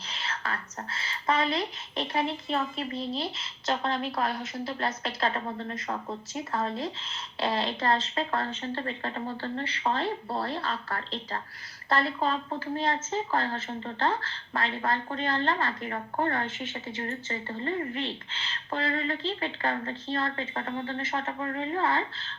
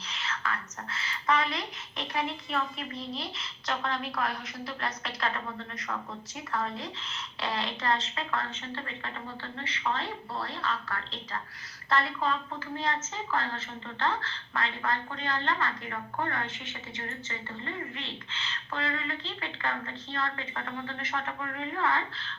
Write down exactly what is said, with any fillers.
আচ্ছা, তাহলে এখানে কি অকে ভেঙে যখন আমি কয় হসন্ত প্লাস পেট কাটা মূর্ধন্য স করছি, তাহলে এটা আসবে কয় হসন্ত পেট কাটা মূর্ধন্য শয় বয় আকার এটা। তাহলে ক প্রথমে আছে, কয় হসন্তটা বাইরে বার করে আনলাম, আগের অক্ষর রয়সের সাথে জড়িত জড়িত হলো ঋগ, পরে রইল কি পেট কাটা কি আর পেট কাটা মূর্ধন্য শটা পরে রইল, আর